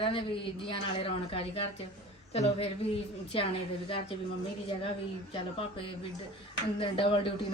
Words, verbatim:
ਕਹਿੰਦੇ ਵੀ ਜੀਆਂ ਨਾਲੇ ਰੌਣਕ ਆ ਜੀ ਘਰ 'ਚ। ਚਲੋ ਫਿਰ ਵੀ ਸਿਆਣੇ ਦੇ ਵੀ ਘਰ 'ਚ ਵੀ ਮੰਮੀ ਦੀ ਜਗ੍ਹਾ ਵੀ ਚੱਲ ਪਾਪੇ ਵੀ ਡਬਲ ਡਿਊਟੀ